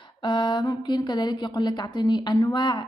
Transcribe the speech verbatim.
آه ممكن كذلك يقول لك أعطيني أنواع